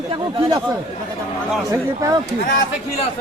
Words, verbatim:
খিল আছে